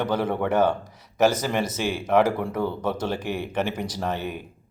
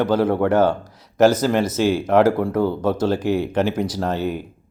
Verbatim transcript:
బలులు కూడా కలిసిమెలిసి ఆడుకుంటూ భక్తులకి కనిపించినాయి.